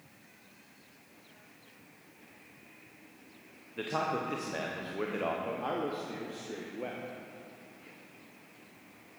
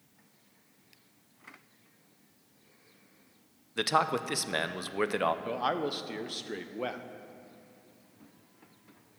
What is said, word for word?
The talk with this man was worth it all. Well, I will steer straight west.